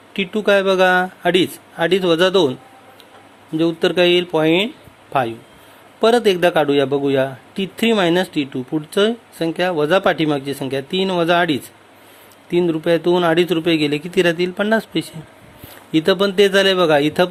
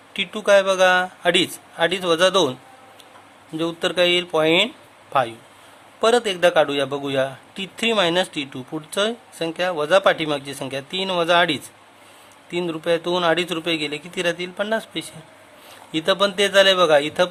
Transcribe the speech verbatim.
T to काय बघा अडीच, अडीच वजा दोन म्हणजे उत्तर काय येईल पॉईंट फाईव्ह. परत एकदा काढूया बघूया. T three minus T to पुढचं संख्या वजा पाठीमागची संख्या तीन वजा अडीच, तीन रुपयातून अडीच रुपये गेले किती राहतील पन्नास पैसे. इथं पण तेच आले बघा, इथं